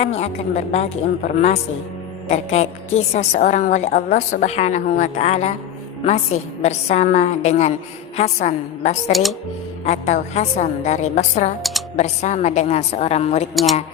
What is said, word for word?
Kami akan berbagi informasi terkait kisah seorang wali Allah Subhanahu wa Ta'ala masih bersama dengan Hasan Basri atau Hasan dari Basra bersama dengan seorang muridnya